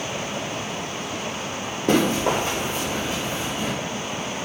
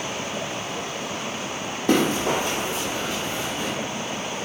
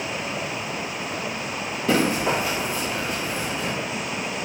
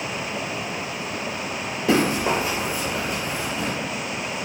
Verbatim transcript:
(no speech)